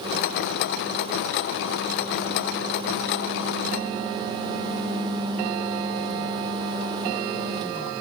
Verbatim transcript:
(no speech)